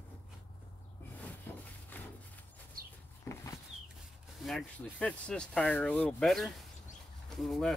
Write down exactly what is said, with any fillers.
It actually fits this tire a little better, a little less